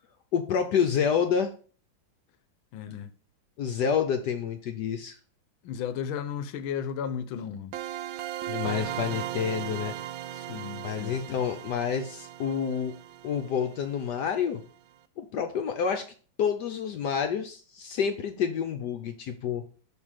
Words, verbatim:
O próprio Zelda. É, né? O Zelda tem muito disso. Zelda eu já não cheguei a jogar muito, não, mano. É mais pra Nintendo, né? Sim, mas sim. então, mas o, o voltando Mario, o próprio. Eu acho que todos os Marios sempre teve um bug, tipo.